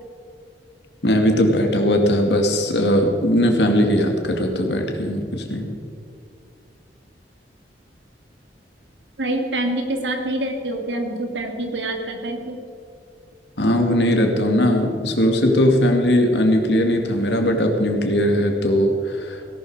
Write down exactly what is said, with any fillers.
मैं अभी तो बैठा हुआ था बस अ, अपने फैमिली की याद कर रहा था बैठ के कुछ नहीं। भाई फैमिली के साथ नहीं रहते हो क्या जो फैमिली को याद करता है फिर? हाँ वो नहीं रहता हूँ ना। शुरू से तो फैमिली न्यूक्लियर नहीं था मेरा बट अब न्यूक्लियर है तो